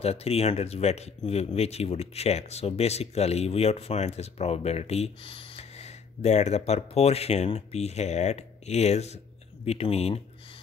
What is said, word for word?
the three hundreds which he would check. So basically we have to find this probability that the proportion p hat is between